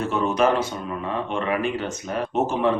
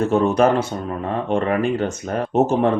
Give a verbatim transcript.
இதுக்கு ஒரு உதாரணம் சொல்லணும்னா, ஒரு ரன்னிங் ரேஸில் ஊக்க மருந்து